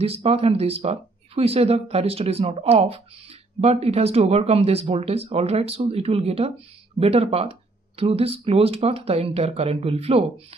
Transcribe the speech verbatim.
this path and this path. If we say the thyristor is not off, but it has to overcome this voltage, all right, so it will get a better path. Through this closed path, the entire current will flow.